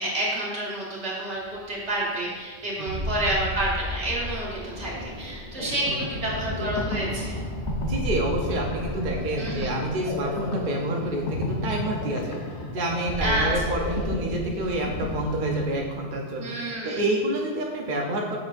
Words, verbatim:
এ এক ঘন্টার মতো ব্যবহার করতে পারবে এবং পরে আবার পারবে না। এরকমও কিন্তু থাকে। তো সেইগুলো কি ব্যবহার করা হয়েছে? জি, জি অবশ্যই। আপনি কিন্তু দেখেন হুম, যে হুম। আমি যে স্মার্টফোনটা ব্যবহার করি এতে কিন্তু টাইমার দেয়া যায়। যে আমি এই টাইমারের আচ্ছা। পর কিন্তু নিজে থেকে ওই অ্যাপটা বন্ধ হয়ে যাবে এক ঘন্টার জন্য। তো হুম। এইগুলো যদি আপনি ব্যবহার কর